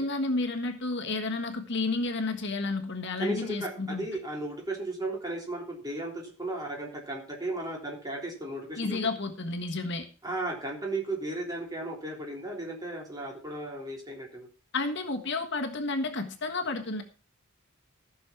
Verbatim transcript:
నిజంగానే మీరన్నట్టు ఏదైనా నాకు క్లీనింగ్ ఏదన్నా చేయాలనుకోండి అలాంటివి కనీసం క చేసుకుంటూ అది ఆ నోటిఫికేషన్ చూసినప్పుడు కనీసం మనకు డే అంతా చూసుకున్న అరగంట, గంటకే మనం దానికి కేటాయిస్తాం నోటిఫికేషన్ ఈజీగా నోటిఫి పోతుంది. నిజమే. ఆ గంట మీకు వేరే దానికేమైనా ఉపయోగపడిందా? లేదంటే అసలు అది కూడా వేస్ట్ అయినట్టేనా? అంటే ఉపయోగపడుతుందంటే ఖచ్చితంగా పడుతుంది.